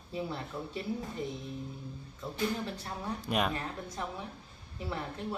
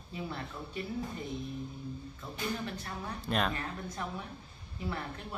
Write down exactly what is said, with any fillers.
Nhưng mà cậu Chính thì cậu Chính ở bên sông á, yeah. nhà ở bên sông á, nhưng mà cái